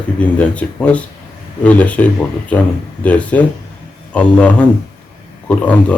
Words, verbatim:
dinden çıkmaz. Öyle şey mi olur canım derse Allah'ın Kur'an'da